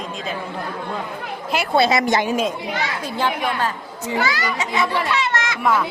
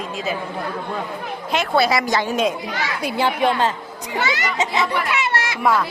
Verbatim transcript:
你的还会还面的，对面表嘛，嘛。